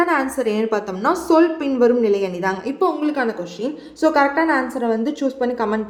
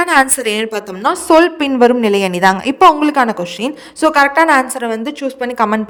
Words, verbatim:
Answer ஏன்னு பார்த்தோம்னா சொல் பின்வரும் நிலையணி தாங்க. இப்போ உங்களுக்கான கொஸ்டின். ஸோ கரெக்டான ஆன்சரை வந்து சூஸ் பண்ணி கமெண்ட்